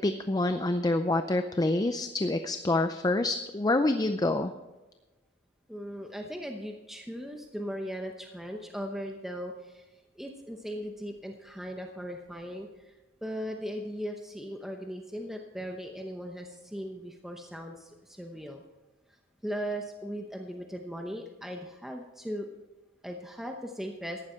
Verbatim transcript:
pick one underwater place to explore first, where would you go? Mm, I think I'd choose the Mariana Trench over though it's insanely deep and kind of horrifying. But the idea of seeing organisms that barely anyone has seen before sounds surreal. Plus, with unlimited money, I'd have to I'd have the safest